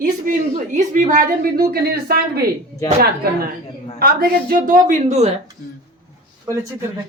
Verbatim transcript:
इस बिंदु इस विभाजन बिंदु के निर्देशांक भी ज्ञात करना है। अब देखिए जो दो बिंदु है, बोले चित्र